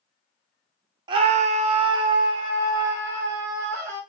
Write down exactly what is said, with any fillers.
(no speech)